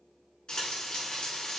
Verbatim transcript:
(no speech)